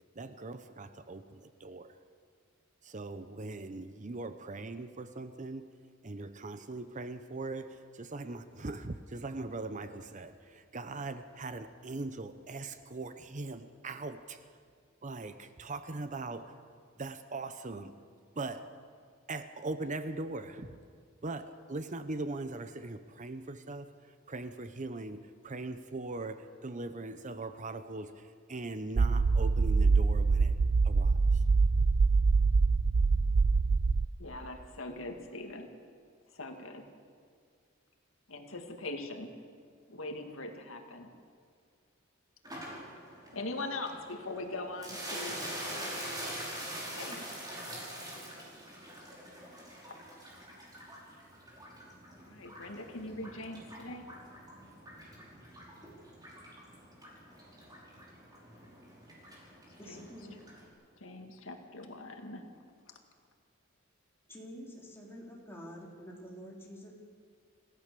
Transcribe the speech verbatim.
that girl forgot to open the door. So when you are praying for something and you're constantly praying for it, just like my, just like my brother Michael said, God had an angel escort him out. Like, talking about, that's awesome, but at, open every door. But let's not be the ones that are sitting here praying for stuff, praying for healing, praying for deliverance of our prodigals, and not opening the door when it arrives. Yeah, that's so good, Stephen. So good. Anticipation, waiting for it to happen. Anyone else before we go on to... Can you read James today? James chapter one. James, a servant of God and of the Lord Jesus,